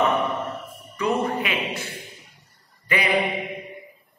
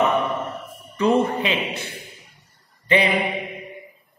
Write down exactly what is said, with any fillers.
to hit. Then